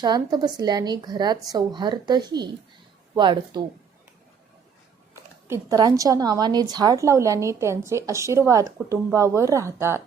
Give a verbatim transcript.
शांत बसल्याने घरात सौहार्दही वाढतो. पितरांच्या नावाने झाड लावल्याने त्यांचे आशीर्वाद कुटुंबावर राहतात.